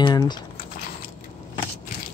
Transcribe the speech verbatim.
And